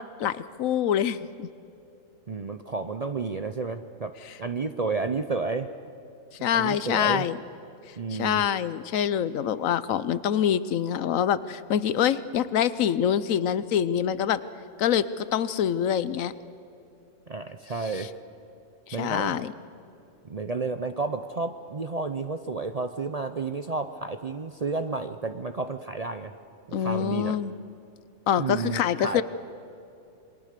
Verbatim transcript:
หลายคู่เลยอืมมันของมันต้องมีนะใช่ไหมแบบอันนี้สวยอันนี้สวยใช่อันนี้สใช่วยอืใช่มใช่เลยก็แบบว่าของมันต้องมีจริงค่ะเพราะว่าแบบบางทีเอ้ยอยากได้สีนู้นสีนั้นสีนี้มันก็แบบก็เลยก็ต้องซื้ออะไรอย่างเงี้ยอ่าใช่เหมือนใช่กันเหมือนกันเลยแบบแมงกอแบบชอบยี่ห้อนี้เพราะสวยพอซื้อมาตีไม่ชอบขายทิ้งซื้ออันใหม่แต่แมงกอมันขายได้ไงราอืคามันดีหน่อยมอ๋ออืมก็คือขายก็ขายคือ